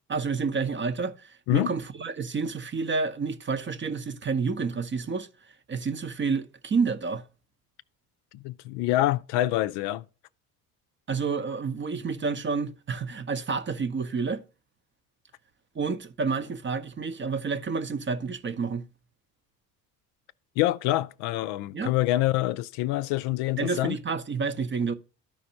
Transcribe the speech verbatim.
Also wir sind im gleichen Alter. Mir Mhm. kommt vor, es sind so viele, nicht falsch verstehen, das ist kein Jugendrassismus, es sind so viele Kinder da. Ja, teilweise, ja. Also äh, wo ich mich dann schon als Vaterfigur fühle. Und bei manchen frage ich mich, aber vielleicht können wir das im zweiten Gespräch machen. Ja, klar. Ähm, können Ja, wir gerne, das Thema ist ja schon sehr wenn das für dich interessant. passt, ich weiß nicht wegen der